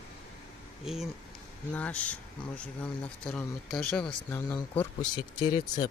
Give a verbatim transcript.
И наш, мы живем на втором этаже, в основном корпусе, где рецепт.